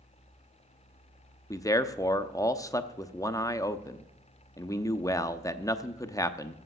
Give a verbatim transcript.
We therefore all slept with one eye open, and we knew well that nothing could happen